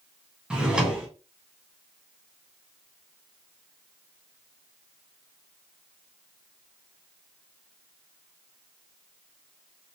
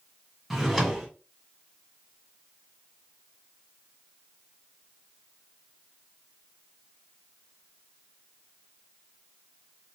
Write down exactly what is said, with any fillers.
(no speech)